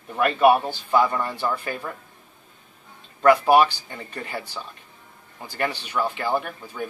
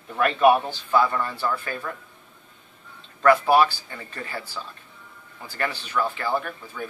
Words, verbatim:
The right goggles, five oh nine is our favorite. Breath box, and a good head sock. Once again, this is Ralph Gallagher with Raven.